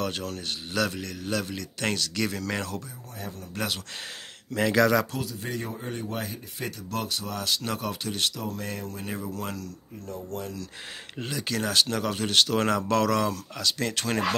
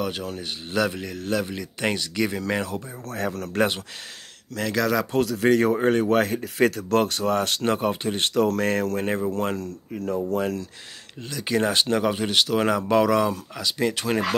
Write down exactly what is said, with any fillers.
On this lovely, lovely Thanksgiving, man. I hope everyone having a blessed one. Man, guys, I posted a video earlier where I hit the fifty bucks, so I snuck off to the store, man. When everyone, you know, wasn't looking, I snuck off to the store and I bought, um, I spent twenty bucks.